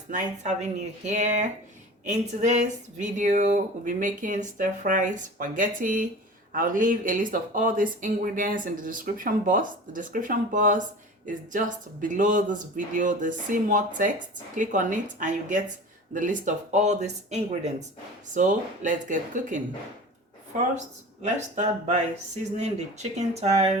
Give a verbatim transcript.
Nice having you here. In today's video, we'll be making stir-fry spaghetti. I'll leave a list of all these ingredients in the description box. The description box is just below this video. The see more text, click on it and you get the list of all these ingredients. So let's get cooking. First, let's start by seasoning the chicken thighs